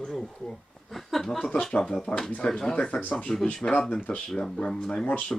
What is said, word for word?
ruchu. No to też prawda, tak. Witek, Witek tak sam, że byliśmy radnym też, ja byłem najmłodszym.